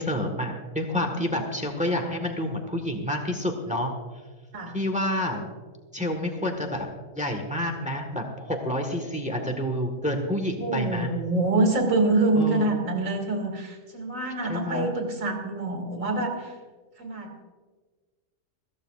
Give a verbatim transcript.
เสริมอะด้วยความที่แบบเชลก็อยากให้มันดูเหมือนผู้หญิงมากที่สุดเนาะค่ะพี่ว่าเชลไม่ควรจะแบบใหญ่มากนะแบบหกร้อยซีซีอาจจะดูเกินผู้หญิงโอ้ไปไหมโหสะบึมหึมเอขนาดนั้นอเลยเธอฉันว่านะใช่ไหมต้องไปปรึกษาคุณหมอว่าแบบขนาด